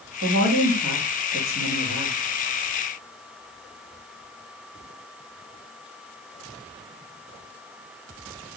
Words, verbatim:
The volume cap fits many high.